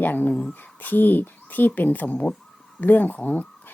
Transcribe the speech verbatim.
อย่างหนึ่งที่ที่เป็นสมมุติเรื่องของ